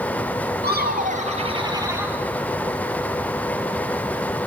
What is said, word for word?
(no speech)